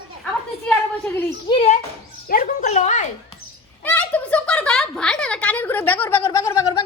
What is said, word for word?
আবার তুই চেয়ারে বসে গেলি কি রে এরকম করলে হয় এই তুমি চুপ করো গা ভালটা কানের ঘুরে বেগর বেগর বেগর বেগর